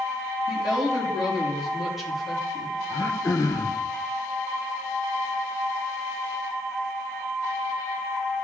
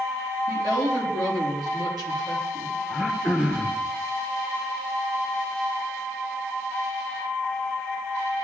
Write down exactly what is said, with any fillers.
The elder brother was much affected.